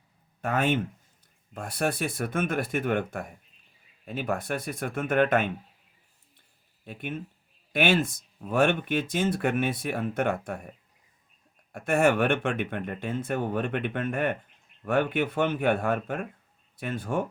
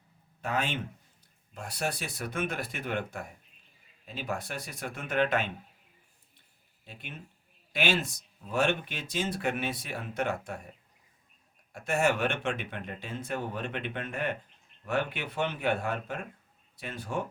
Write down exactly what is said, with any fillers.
Time भाषा से स्वतंत्र अस्तित्व रखता है, यानी भाषा से स्वतंत्र है टाइम, लेकिन टेंस वर्ब के चेंज करने से अंतर आता है, अतः वर्ब पर डिपेंड है। टेंस है वो वर्ब पर डिपेंड है, वर्ब के फॉर्म के आधार पर चेंज हो